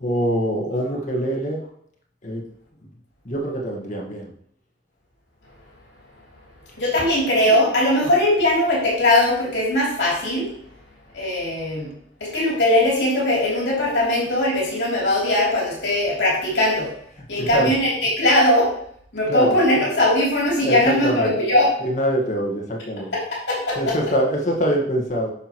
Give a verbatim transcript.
o, o un ukelele, eh, yo creo que te vendrían bien. Yo también creo, a lo mejor el piano o el teclado, porque es más fácil. Eh, es que el ukelele siento que en un departamento el vecino me va a odiar cuando esté practicando. Y en claro. cambio en el teclado me claro. puedo poner los audífonos y ya no me oigo yo. Y nadie te oye, exactamente. Eso está, eso está bien pensado.